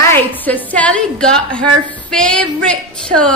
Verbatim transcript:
Right, so Sally got her favorite toy.